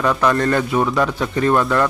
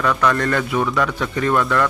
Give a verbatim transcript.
आलेल्या जोरदार चक्रीवादळात